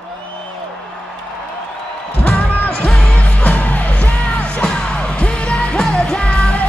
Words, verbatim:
(no speech)